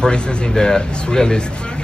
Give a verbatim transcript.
For instance, in the Surrealist